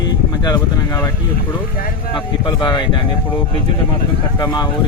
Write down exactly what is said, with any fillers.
మధ్య అడుగుతున్నాం కాబట్టి ఇప్పుడు మాకు తిప్పలు బాగా అవుతాయండి. ఇప్పుడు బ్రిడ్జ్ ఉంటే మాత్రం చక్కగా మా ఊరి